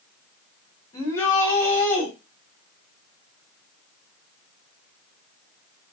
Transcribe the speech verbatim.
No!